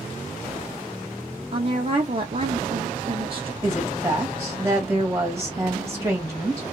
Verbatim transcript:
On their arrival at Lannister, Is it the fact that there was an estrangement